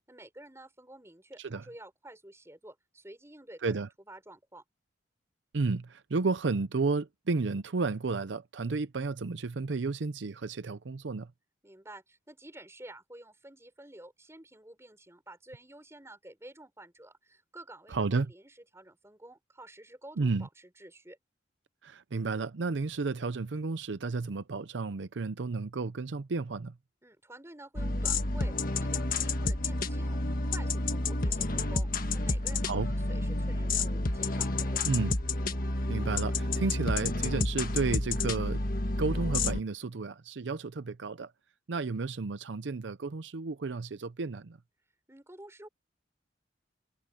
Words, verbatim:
那每个人呢分工明确，是的，同时要快速协作，随机应对对的。各种突发状况。嗯，如果很多病人突然过来了，团队一般要怎么去分配优先级和协调工作呢？明白。那急诊室呀会用分级分流，先评估病情，把资源优先呢给危重患者。各岗位呢会好的，临时调整分工，靠实时沟通嗯，保持秩序。明白了。那临时的调整分工时，大家怎么保障每个人都能够跟上变化呢？嗯，团队呢会用短会、文字表情或者电子系统快速同步最新分工，那每个人呢都好，能随时确认任务，减少混乱。嗯，明白了。听起来急诊室对这个沟通和反应的速度呀，是要求特别高的。那有没有什么常见的沟通失误会让协作变难呢？嗯，沟通失误